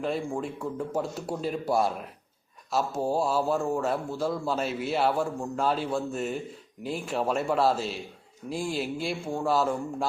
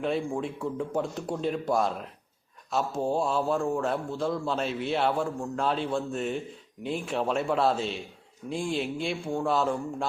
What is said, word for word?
மூடிக்கொண்டு படுத்து கொண்டிருப்பார். அப்போது அவரோட முதல் மனைவி அவர் முன்னாடி வந்து, நீ கவலைப்படாதே, நீ எங்கே போனாலும்